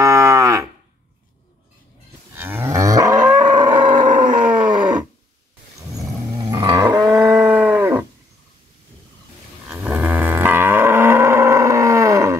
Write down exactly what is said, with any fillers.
(no speech)